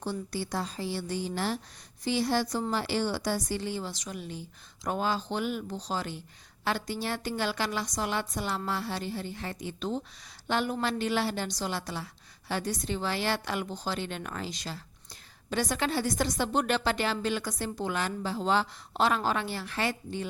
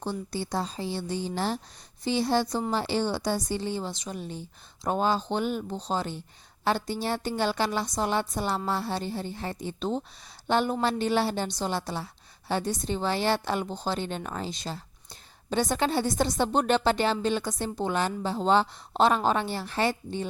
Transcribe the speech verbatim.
kunti tahidina fiha thumma igtasili wa sholli. Rawahul Bukhari. Artinya tinggalkanlah sholat selama hari-hari haid itu, lalu mandilah dan sholatlah. Hadis riwayat Al-Bukhari dan Aisyah. Berdasarkan hadis tersebut dapat diambil kesimpulan bahwa orang-orang yang haid